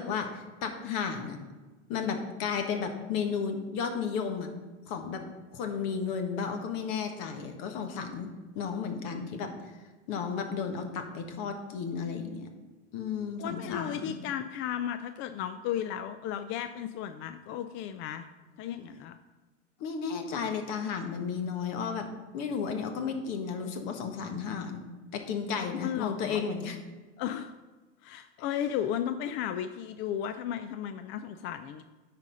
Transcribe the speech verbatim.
ว่าตับห่านมันแบบกลายเป็นแบบเมนูยอดนิยมอะของแบบคนมีเงินบ้างก็ไม่แน่ใจก็สงสารน้องเหมือนกันที่แบบน้องแบบโดนเอาตับไปทอดกินอะไรอย่างเงี้ยอืมสว่างไม่รู้สารวิธีการทำอ่ะถ้าเกิดน้องตุยแล้วเราแยกเป็นส่วนมาก็โอเคไหมถ้าอย่างนั้นอะไม่แน่ใจเลยตาห่านมันมีน้อยอ้อแบบไม่รู้อันนี้อ้อก็ไม่กินนะรู้สึกว่าสงสารห่านแต่กินไก่นะมองตัวเองเหมือนกันเออเอ้ยเดี๋ยวอ้วนต้องไปหาวิธีดูว่าทำไมทำไมมันน่าสงสารอย่างนี้